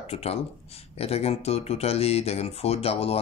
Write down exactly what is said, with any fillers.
total এটা কিন্তু totally দেখেন ফোর ডাবল ওয়ান